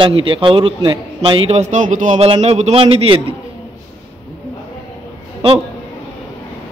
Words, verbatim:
හිටිය කවුරුත් නැහැ. මම ඊට පස්සේ තමයි ඔබතුමා බලන්න ඔබතුමා නිදියෙද්දි. ඔව්